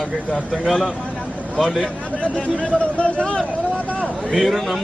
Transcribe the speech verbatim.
నాకైతే అర్థం కాల వాళ్ళు మీరు